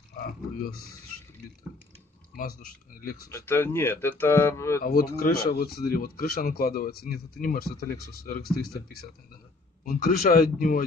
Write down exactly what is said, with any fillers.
А, привез что битую. Мазду, что ли? Lexus. Это нет, это... А вот крыша, вот смотри, вот крыша накладывается. Нет, это не Мерс, это Lexus эр икс триста пятьдесят. Да. Вон крыша от него